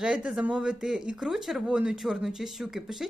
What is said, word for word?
Бажаєте замовити ікру червону, чорну чи щуки? Пишіть